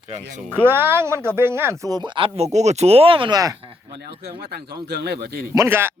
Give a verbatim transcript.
เครื่องสูเครื่องมันก็เบ่งงานสูอัดบ่กูก็สูมันว่ามันเอาเครื่องมาตั้งสองเครื่องเลยบ่ที่นี่มันก็